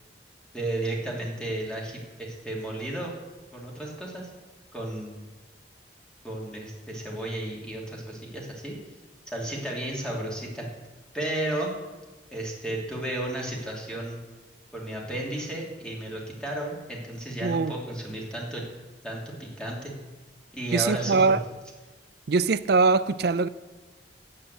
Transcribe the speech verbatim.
eh, directamente el ají este, molido con otras cosas, con, con este, cebolla y, y otras cosillas así, salsita bien sabrosita. Pero este, tuve una situación por mi apéndice y me lo quitaron, entonces ya no puedo Uh, consumir tanto, tanto picante y yo sí ahora sufro. estaba, yo sí estaba escuchando